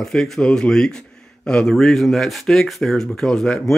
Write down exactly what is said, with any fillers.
fix those leaks. Uh, the reason that sticks there is because that